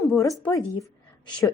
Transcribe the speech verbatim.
Бо розповів, що